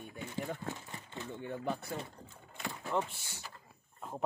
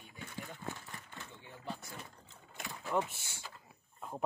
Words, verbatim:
Kita kita to. Tulog kita box. Oops.